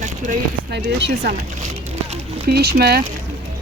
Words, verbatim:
na której znajduje się zamek. Kupiliśmy